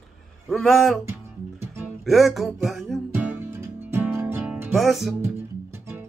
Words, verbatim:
Malo, viejo compañero, pasa